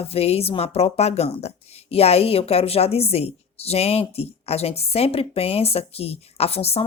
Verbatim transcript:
vez uma propaganda. E aí eu quero já dizer, gente, a gente sempre pensa que a função